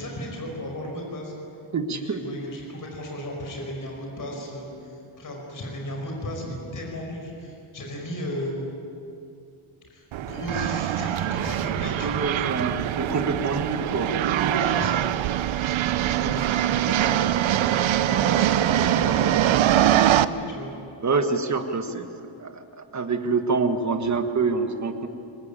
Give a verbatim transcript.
Ça fait, tu vois, pour avoir le mot de passe. Ok. Il voyait que je suis complètement changé. En plus, j'avais mis un mot de passe. euh, Frère, j'avais mis un mot de passe, mais tellement nul. J'avais mis euh, Ouais, c'est c'est complètement nul, quoi. tu vois. Ouais, c'est sûr que là, c'est... avec le temps, on grandit un peu et on se rend compte